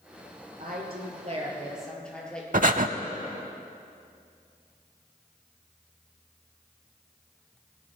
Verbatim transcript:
I declare this. I'm trying to like.